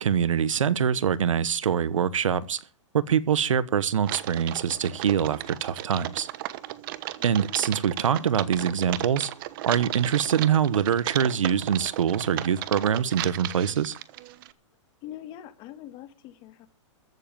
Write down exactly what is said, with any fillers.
Community centers organize story workshops where people share personal experiences to heal after tough times. And since we've talked about these examples, are you interested in how literature is used in schools or youth programs in different places? You know, yeah, I would love to hear how